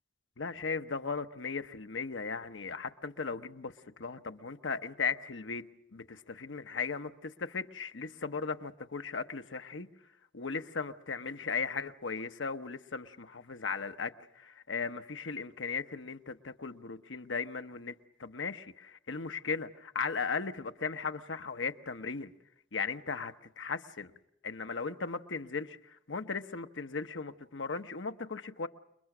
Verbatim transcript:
لا، شايف ده غلط مية في المية. يعني حتى انت لو جيت بصيت لها، طب هو انت انت قاعد في البيت بتستفيد من حاجة؟ ما بتستفدش. لسه برضك ما بتاكلش اكل صحي، ولسه ما بتعملش اي حاجة كويسة، ولسه مش محافظ على الاكل. آه مفيش الامكانيات ان انت تاكل بروتين دايما، وان انت طب ماشي، ايه المشكلة؟ على الاقل تبقى بتعمل حاجة صح وهي التمرين. يعني انت هتتحسن. انما لو انت ما بتنزلش، ما هو انت لسه ما بتنزلش وما بتتمرنش وما بتاكلش كويس.